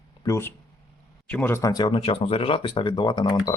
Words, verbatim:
плюс. Чи може станція одночасно заряджатись та віддавати навантаження.